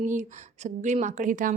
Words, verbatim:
आणि सगळी माकडं इथं